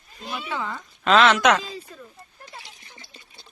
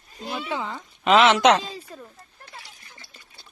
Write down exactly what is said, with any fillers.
అంతా